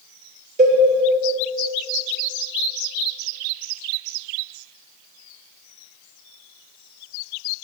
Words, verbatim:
(no speech)